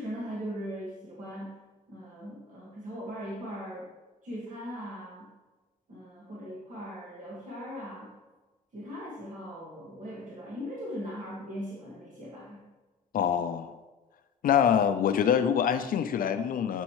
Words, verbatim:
时呢，他就是喜欢，嗯嗯，和小伙伴儿一块儿聚餐啊，嗯，或者一块儿聊天儿啊。其他的喜好我我也不知道，应该就是男孩儿普遍喜欢的那些吧。哦，那我觉得如果按兴趣来弄呢。